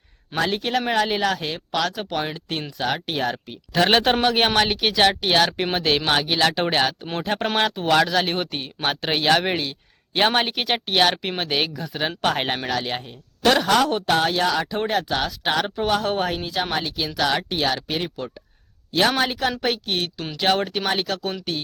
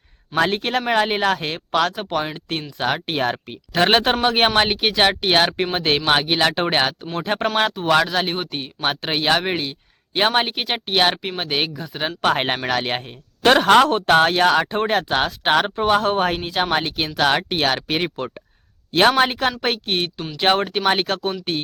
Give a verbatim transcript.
मालिकेला मिळालेला आहे पाच पॉईंट तीनचा टी आर पी. ठरलं तर मग या मालिकेच्या टी आर पी मध्ये मागील आठवड्यात मोठ्या प्रमाणात वाढ झाली होती, मात्र यावेळी या मालिकेच्या टी आर पी मध्ये घसरण पाहायला मिळाली आहे. तर हा होता या आठवड्याचा स्टार प्रवाह वाहिनीच्या मालिकेचा टी आर पी रिपोर्ट. या मालिकांपैकी तुमची आवडती मालिका कोणती